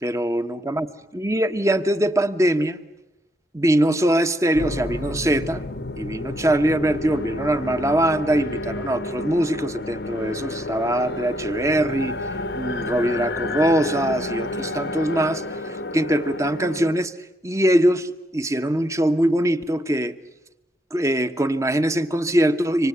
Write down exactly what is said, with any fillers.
pero nunca más. Y, y antes de pandemia vino Soda Stereo, o sea, vino Z y vino Charly Alberti, volvieron a armar la banda, invitaron a otros músicos, dentro de esos estaba Andrea Echeverry, Robbie Draco Rosas y otros tantos más que interpretaban canciones, y ellos hicieron un show muy bonito que, eh, con imágenes en concierto, y